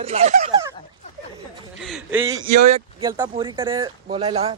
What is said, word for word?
यो एक गेलता पुरी करे बोलायला